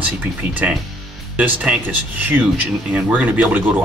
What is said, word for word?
C P P tank. This tank is huge, and, and we're going to be able to go to